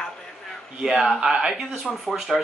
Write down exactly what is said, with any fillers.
Happen now. Yeah, I, I give this one four stars.